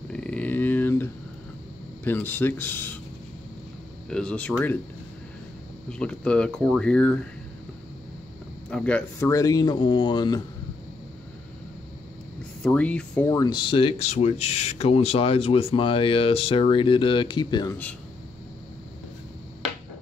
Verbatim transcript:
And pin six is a serrated. Let's look at the core here. I've got threading on three, four, and six, which coincides with my uh, serrated uh, key pins.